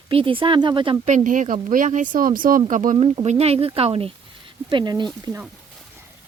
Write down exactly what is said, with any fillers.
ปีที่สามถ้าบ่จำเป็นเทกับบ่อยากให้ส้มส้มกับบนมันก็บ่ใหญ่คือเก่านี่มันเป็นอันนี้พี่น้อง